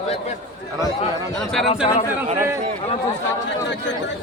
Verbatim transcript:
आराम से आराम से आराम से आराम से